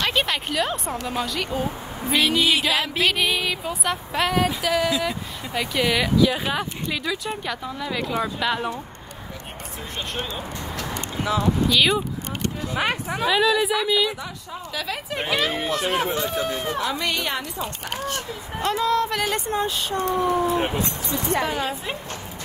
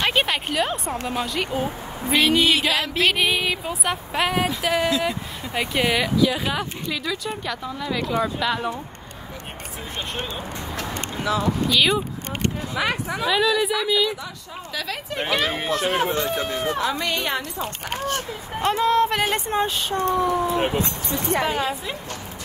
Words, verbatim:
Ok, fait que là, on s'en va manger au Vini Gambini pour sa fête. Fait que il y a Raph, les deux chums qui attendent là avec leur ballon. Tu veux chercher, non? Non. Il est où? Max, non, non. Hello les amis! T'as vingt-cinq ans? Ah mais il y en a ton sac. Oh non, fallait le laisser dans le champ. C'est pas grave.